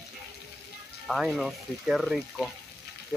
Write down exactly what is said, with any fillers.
Ay, no, sí, qué rico.